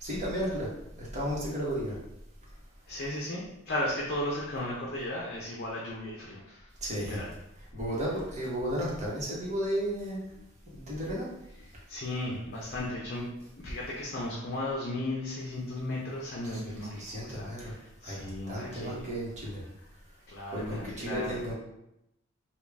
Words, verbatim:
Sí, también altura. Estamos muy cerca de la cordillera. Sí, sí, sí. Claro, es que todo lo cercano a la cordillera es igual a lluvia y frío. Sí. Literal. Bogotá, eh, Bogotá no está en ese tipo de, de terreno. Sí, bastante. De hecho, fíjate que estamos como a dos mil seiscientos metros a nivel del mar. seiscientos metros. Hay Sí, bastante más aquí. que en Chile. Claro, Porque aunque Chile claro. tenga